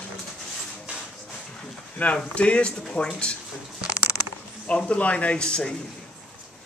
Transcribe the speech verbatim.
Now D is the point on the line A C